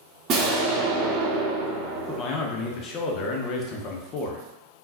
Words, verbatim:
Put my arm beneath his shoulder and raised him from the floor.